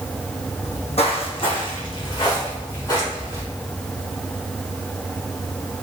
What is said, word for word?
(no speech)